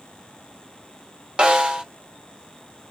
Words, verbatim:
(no speech)